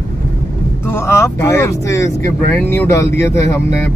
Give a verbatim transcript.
तो आप टायर्स थे इसके ब्रांड न्यू डाल दिए थे हमने,